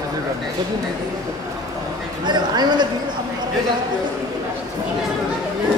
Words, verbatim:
आइमाले